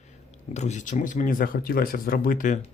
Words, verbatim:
Друзі, чомусь мені захотілося зробити